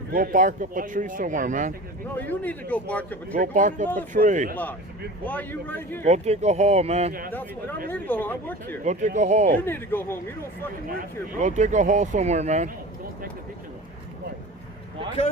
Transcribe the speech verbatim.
Go bark up a tree somewhere, man. No, you need to go bark up a tree. Go bark up a tree. Why are you right here? Go dig a hole, man. That's what I'm here to go home. I work here. Go dig a hole. You need to go home. You don't fucking work here, bro. Go dig a hole somewhere, man. Don't take the picture. Why? Because